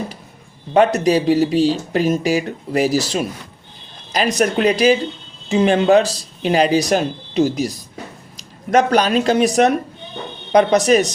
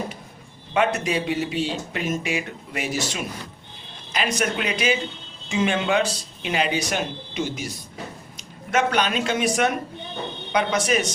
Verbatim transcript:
but they will be printed very soon and circulated to members in addition to this. The Planning Commission purposes